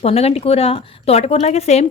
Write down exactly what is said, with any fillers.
పొన్నగంటి కూర తోటకూరలాగే సేమ్